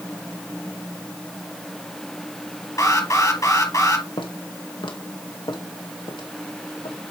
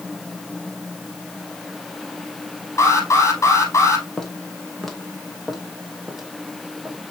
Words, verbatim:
(no speech)